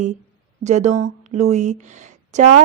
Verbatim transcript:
ਜਦੋਂ ਲੂਈ ਚਾਹ